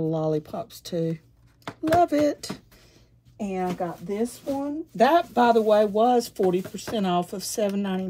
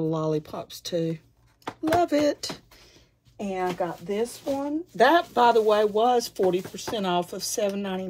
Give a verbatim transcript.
lollipops too. Love it. And I got this one. That, by the way, was forty percent off of seven ninety-nine.